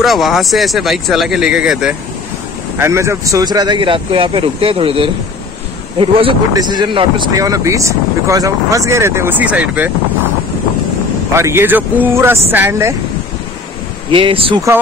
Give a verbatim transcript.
पूरा वहां से ऐसे बाइक चला के लेके गए थे। एंड मैं जब सोच रहा था कि रात को यहाँ पे रुकते हैं थोड़ी देर, it was a good decision not to stay on a beach because हम फंस गए रहते उसी साइड पे। और ये जो पूरा सैंड है ये सूखा